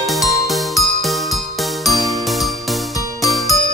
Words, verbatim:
(no speech)